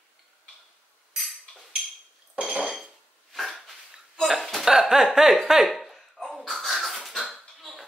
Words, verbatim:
Hey, hey, hey, hey!